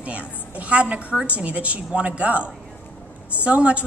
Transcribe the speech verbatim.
dance. It hadn't occurred to me that she'd want to go. So much